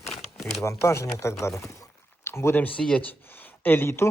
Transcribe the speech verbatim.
відвантаження і так далі. Будемо сіяти еліту.